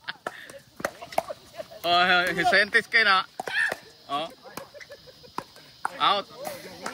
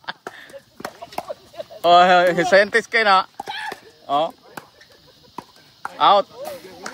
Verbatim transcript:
Oh, scientist kayo na. Oh. Out.